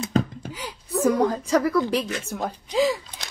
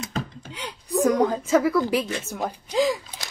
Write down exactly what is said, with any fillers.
Small. Sabi ko big eh, small.